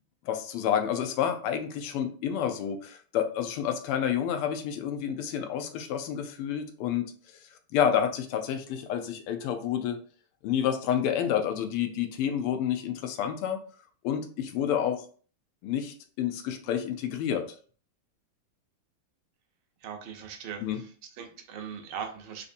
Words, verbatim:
was zu sagen. Also, es war eigentlich schon immer so. Da also, schon als kleiner Junge habe ich mich irgendwie 'n bisschen ausgeschlossen gefühlt und ja, da hat sich tatsächlich, als ich älter wurde, nie was dran geändert. Also, die die Themen wurden nicht interessanter und ich wurde auch nicht ins Gespräch integriert. Ja, okay, verstehe. Mhm. Das klingt, ähm, ja,